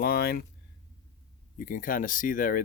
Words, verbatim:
line. You can kind of see that right